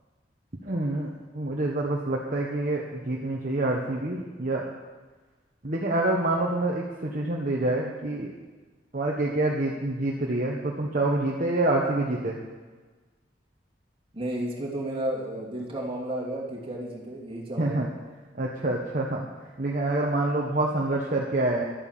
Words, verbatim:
हुँ, मुझे इस बार बस लगता है कि ये जीतनी चाहिए आरसीबी या लेकिन अगर मानो तुम्हें एक सिचुएशन दी जाए कि तुम्हारा केकेआर जीत जीत रही है तो तुम चाहोगे जीते या आरसीबी जीते? नहीं, इसमें तो मेरा अ, दिल का मामला आ गया कि क्या ही जीते, यही चाहूंगा। अच्छा, अच्छा। लेकिन अगर मान लो बहुत संघर्ष करके आए